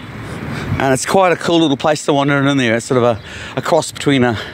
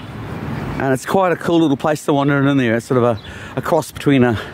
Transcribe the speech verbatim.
And it's quite a cool little place to wander in there. It's sort of a, a cross between a